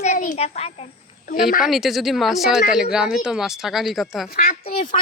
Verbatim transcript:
এই পানিতে যদি মাছ হয় তাহলে গ্রামে তো মাছ থাকারই কথা।